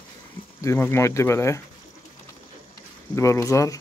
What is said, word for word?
دي مجموعة دبل اهي، دبل وزار